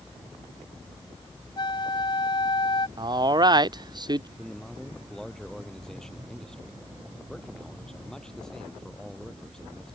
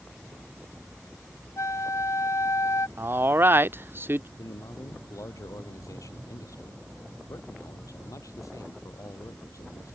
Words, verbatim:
All right. Suit. In the modern, larger organization industry, working hours are much the same for all workers in most